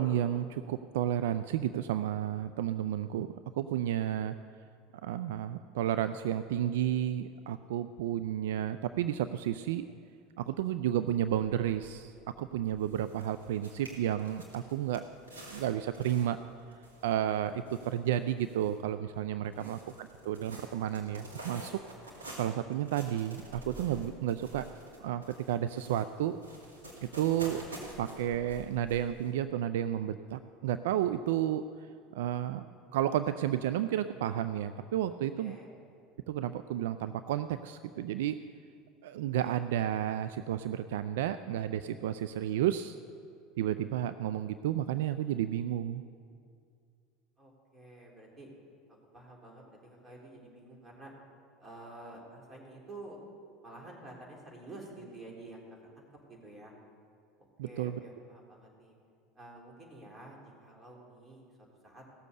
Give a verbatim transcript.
yang cukup toleransi gitu sama temen-temenku. Aku punya, eee, toleransi yang tinggi, aku punya tapi di satu sisi aku tuh juga punya boundaries. Aku punya beberapa hal prinsip yang aku nggak nggak bisa terima, eee, itu terjadi gitu kalau misalnya mereka melakukan itu dalam pertemanan ya. Termasuk salah satunya tadi, aku tuh nggak nggak suka, eee, ketika ada sesuatu itu pakai nada yang tinggi atau nada yang membentak. Nggak tahu itu, eee, kalau konteksnya bercanda mungkin aku paham ya, tapi waktu itu itu kenapa aku bilang tanpa konteks gitu. Jadi, eee, nggak ada situasi bercanda, nggak ada situasi serius, tiba-tiba ngomong gitu makanya aku jadi bingung. Oke, berarti aku paham banget berarti Kakak itu jadi bingung karena, eee, rasanya itu malahan kelihatannya serius gitu ya di yang Kakak tangkep gitu ya. Oke Betul oke, bet aku paham banget nih. Eee, mungkin ya jikalau nih suatu saat